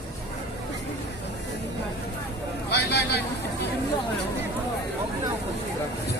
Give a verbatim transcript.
来来来。